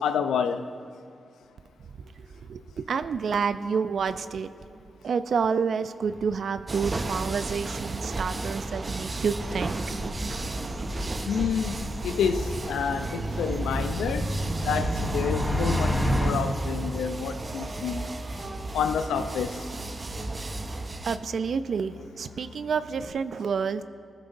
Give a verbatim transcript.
of the world. I'm glad you watched it. It's always good to have those conversation starters that make you think. It is, uh, it's a reminder that there is so much more out there than what we see on the surface. Absolutely. Speaking of different worlds,